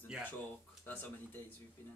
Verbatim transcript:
than yeah. the chalk. That's how many days we've been in.